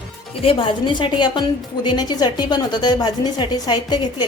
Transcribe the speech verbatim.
इथे भाजणीसाठी आपण पुदिन्याची चटणी बनवतो, तर भाजणीसाठी साहित्य घेतले